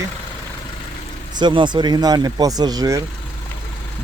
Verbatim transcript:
Це в нас оригінальний пасажир.